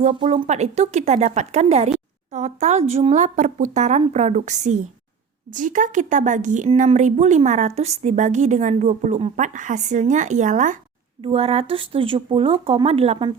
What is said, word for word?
dua puluh empat itu kita dapatkan dari total jumlah perputaran produksi. Jika kita bagi enam ribu lima ratus dibagi dengan dua puluh empat, hasilnya ialah dua ratus tujuh puluh koma delapan